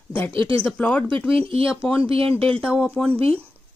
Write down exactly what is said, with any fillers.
that it is the plot between E upon B and delta O upon B.